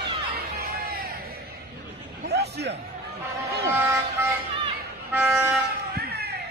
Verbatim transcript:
Russia!